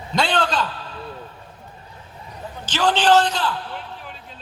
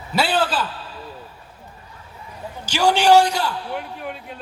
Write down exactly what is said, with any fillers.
नहीं होगा। क्यों नहीं होगा?